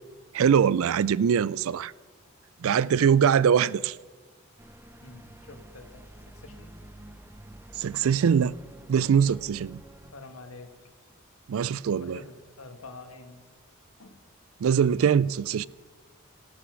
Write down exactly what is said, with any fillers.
حلو والله، عجبني انا صراحه. قعدت فيه قعده واحده. مم، شفت سكسيشن؟ سكسيشن؟ لا. ده شنو سكسيشن؟ حرام عليك. ما شفته والله. أربعين. نزل مئتين سكسيشن.